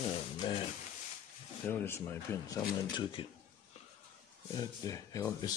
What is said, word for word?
Oh man, that was my pen. Someone took it. What the hell is